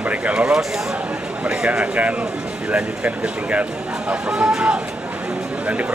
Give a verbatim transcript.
Mereka lolos, mereka akan dilanjutkan ke tingkat provinsi. Dan di